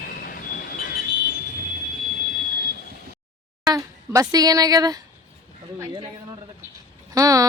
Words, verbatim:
ಬಸ್ಸಿಗೆ ಏನಾಗ್ಯದ? ಹಾಂ